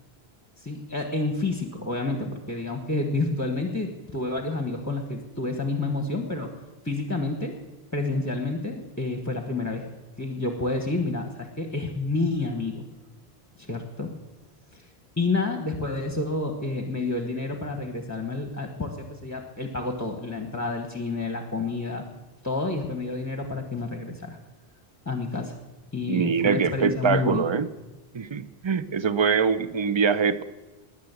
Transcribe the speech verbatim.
Sí, eh, en físico, obviamente, porque digamos que virtualmente tuve varios amigos con los que tuve esa misma emoción, pero físicamente, presencialmente, eh, fue la primera vez que yo puedo decir, mira, ¿sabes qué? Es mi amigo, ¿cierto? Y nada, después de eso eh, me dio el dinero para regresarme, al, al, por cierto, ese día él pagó todo, la entrada del cine, la comida, todo, y después me dio dinero para que me regresara a mi casa. Y fue Mira una qué experiencia muy espectáculo, bonita. ¿eh? Eso fue un, un viaje